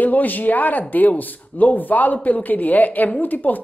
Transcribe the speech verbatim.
Elogiar a Deus, louvá-lo pelo que Ele é, é muito importante.